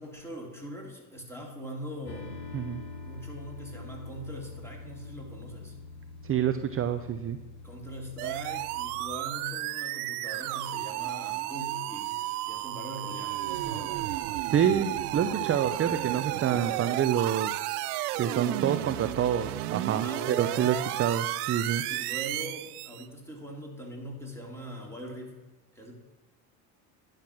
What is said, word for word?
shooters, estaba jugando uh-huh. mucho uno que se llama Counter-Strike, no sé si lo conoces. Sí, lo he escuchado, sí, sí. Counter-Strike, y jugaba mucho uno en la computadora que se llama PUBG, que es un Battle Royale. Sí, lo he escuchado, fíjate que no soy tan fan de los que son todos contra todos, ajá, pero sí lo he escuchado, sí, sí. Y luego, ahorita estoy jugando también uno que se llama Wild Rift, que es